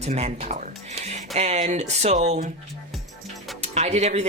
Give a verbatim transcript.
to manpower. And so I did everything